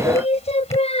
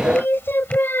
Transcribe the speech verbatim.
It's a